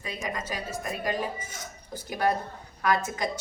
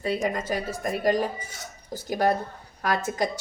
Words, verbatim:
तरी करना चाहें तो इस तरी कर लें। उसके बाद हाथ से कच्चे